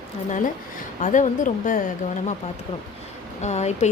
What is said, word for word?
அதனால் அதை வந்து ரொம்ப கவனமாக பார்த்துக்கணும். இப்போ